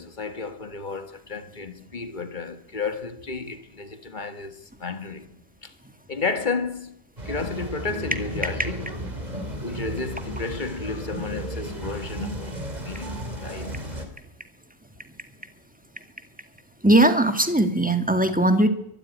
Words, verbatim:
Society often rewards certainty and speed, but uh, curiosity it legitimizes wandering. In that sense, curiosity protects individuality. It resists the pressure to live someone else's version of meaningful life. Yeah, absolutely. And uh, like wonder